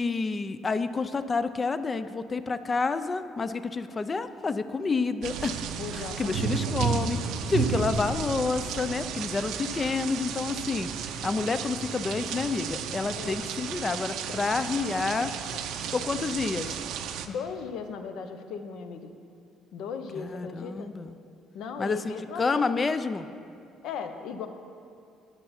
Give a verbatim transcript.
E aí constataram que era dengue. Voltei para casa, mas o que, que eu tive que fazer? Fazer comida, que meus filhos comem. Tive que lavar a louça, né? Porque eles eram pequenos. Então, assim, a mulher quando fica doente, né, amiga? Ela tem que se virar. Agora, para arriar, ficou quantos dias? Dois dias, na verdade, eu fiquei ruim, amiga. Dois dias, acredita? Não. Mas assim, de cama mesmo? É, igual.